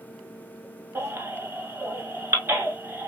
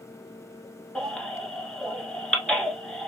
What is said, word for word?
(no speech)